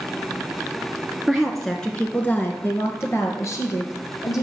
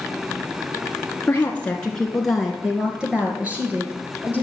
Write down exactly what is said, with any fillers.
Perhaps after people died, they walked about as she did, and